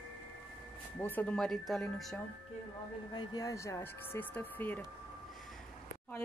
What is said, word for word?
A bolsa do marido tá ali no chão, porque logo ele vai viajar, acho que sexta-feira. Olha